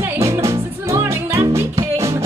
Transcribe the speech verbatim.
fame since the morning that we came.